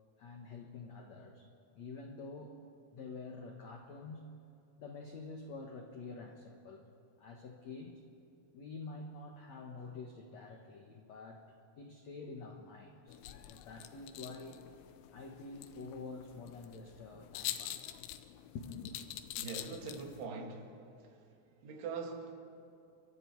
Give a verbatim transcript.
and helping others. Even though they were cartoons, the messages were clear and simple. As a kids, we might not have noticed it directly, but it stayed in our minds. That is why I feel Pogo was more than just a time pass. Yes, that's a good point. Because